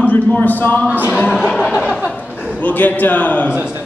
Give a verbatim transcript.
hundred more songs, and then we'll get uh,